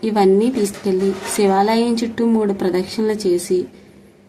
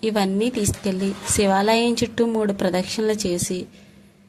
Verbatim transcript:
ఇవన్నీ తీసుకెళ్లి శివాలయం చుట్టూ మూడు ప్రదక్షిణలు చేసి